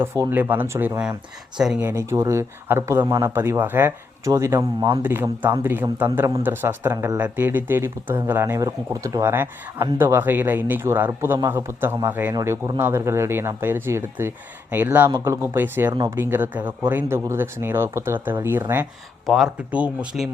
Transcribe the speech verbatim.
ஃபோன்லேயே பலன் சொல்லிடுவேன். சரிங்க, இன்றைக்கி ஒரு அற்புதமான பதிவாக ஜோதிடம், மாந்திரிகம், தாந்திரிகம், தந்திரமந்திர சாஸ்திரங்களில் தேடி தேடி புத்தகங்கள் அனைவருக்கும் கொடுத்துட்டு வரேன். அந்த வகையில் இன்றைக்கி ஒரு அற்புதமாக புத்தகமாக என்னுடைய குருநாதர்களுடைய நான் பயிற்சி எடுத்து எல்லா மக்களுக்கும் போய் சேரணும் அப்படிங்கிறதுக்காக குறைந்த குருதட்சணையில் ஒரு புத்தகத்தை வெளியிடுறேன். பார்ட் டூ முஸ்லீம்